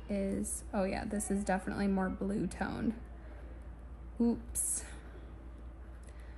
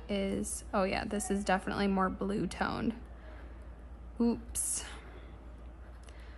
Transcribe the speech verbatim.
is, oh yeah, this is definitely more blue toned. Oops.